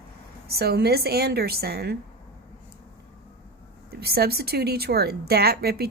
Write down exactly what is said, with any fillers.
So Miss Anderson, substitute each word. That reputation.